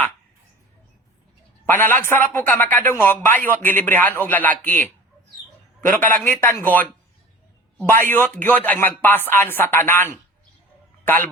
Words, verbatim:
Panalagsara po ka makadungog, bayot gilibrihan og lalaki. Pero kalagnitan god, bayot gyud ang magpasan sa tanan. Kalbo